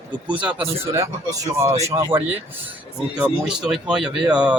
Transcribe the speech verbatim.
de poser un panneau solaire sur, euh, sur un voilier. Donc euh, bon, historiquement, il y avait euh,